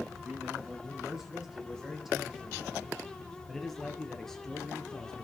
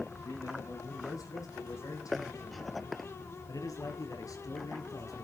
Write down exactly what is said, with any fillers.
We know, or we know, for instance, we're very intentional. But it is likely that extraordinary thoughts